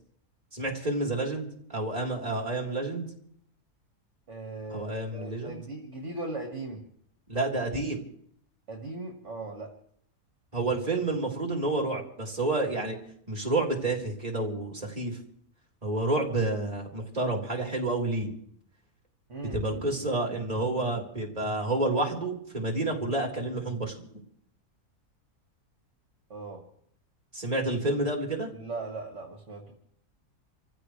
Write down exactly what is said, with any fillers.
سمعت فيلم ذا ليجند او ام او اي ام ليجند او آه اي ام ده ده ليجند؟ جديد جديد ولا قديم؟ لا ده قديم. قديم، اه لا. هو الفيلم المفروض ان هو رعب، بس هو يعني مش رعب تافه كده وسخيف، هو رعب محترم، حاجة حلوة قوي ليه. امم. بتبقى القصة ان هو بيبقى هو لوحده في مدينة كلها اكلين لحوم بشر. اه. سمعت الفيلم ده قبل كده؟ لا لا لا، ما سمعته.